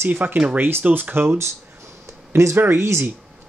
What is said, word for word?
see if I can erase those codes. And it's very easy.